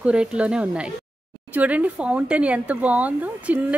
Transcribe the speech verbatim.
తక్కువ రేట్లోనే ఉన్నాయి. చూడండి ఫౌంటైన్ ఎంత బాగుందో, చిన్న